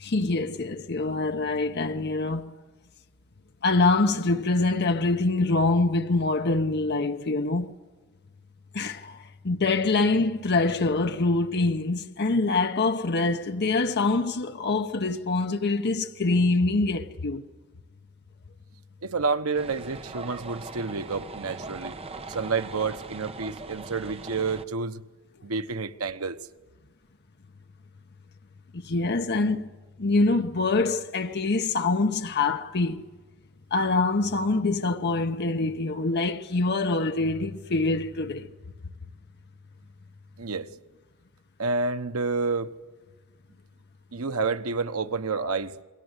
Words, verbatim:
Yes, yes, you are right. And you know, alarms represent everything wrong with modern life, you know. Deadline, pressure, routines, and lack of rest, they are sounds of responsibility screaming at you. If alarm didn't exist, humans would still wake up naturally. Sunlight birds, inner peace. Instead, we cho- choose beeping rectangles. Yes, and you know, birds at least sounds happy. Alarm sound disappointed in you, like you are already failed today. Yes. And uh, you haven't even opened your eyes.